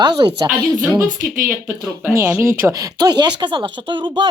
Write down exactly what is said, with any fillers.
А він зробив скільки, як Петро Перший? Ні, він нічого. Той, я ж казала, що той рубав.